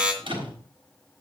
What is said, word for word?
(no speech)